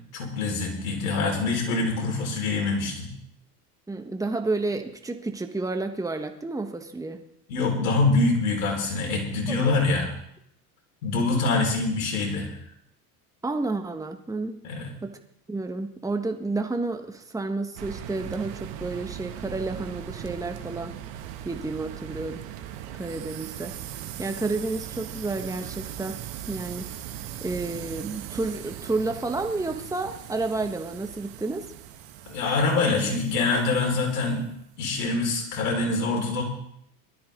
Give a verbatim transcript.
Çok lezzetliydi. Hayatımda hiç böyle bir kuru fasulye yememiştim. Hı, daha böyle küçük küçük yuvarlak yuvarlak değil mi o fasulye? Yok, daha büyük büyük, aksine etli diyorlar ya. Dolu tanesi gibi bir şeydi. Allah Allah. Hı, Evet. hatırlamıyorum. Orada lahana sarması işte daha çok böyle şey kara lahanalı şeyler falan yediğimi hatırlıyorum Karadeniz'de. Yani Karadeniz çok güzel gerçekten. Yani e, tur, turla falan mı yoksa arabayla mı? Nasıl gittiniz? Ya arabayla, çünkü genelde ben zaten iş yerimiz Karadeniz Ortadoğu